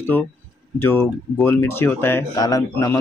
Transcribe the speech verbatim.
तो जो गोल मिर्ची होता है, काला नमक